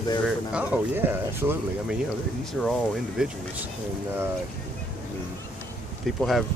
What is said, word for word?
there for now. Oh yeah, absolutely. I mean, you know, these are all individuals, and uh, I mean, people have